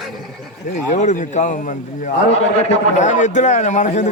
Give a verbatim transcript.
ఎవడు మీకు కావాలి మనకి ఎద్దులే మనకి